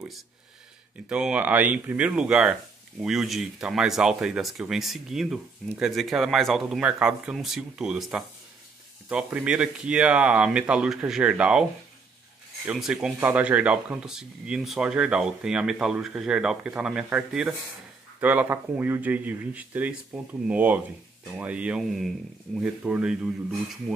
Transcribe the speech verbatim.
depois. Então, aí em primeiro lugar, o yield está mais alta aí das que eu venho seguindo. Não quer dizer que é a mais alta do mercado, porque eu não sigo todas, tá? Então a primeira aqui é a Metalúrgica Gerdau. Eu não sei como tá da Gerdau, porque eu não tô seguindo só a Gerdau. Tem a Metalúrgica Gerdau, porque tá na minha carteira. Então ela tá com um yield aí de vinte e três vírgula nove. Então aí é um, um retorno aí do, do último ano.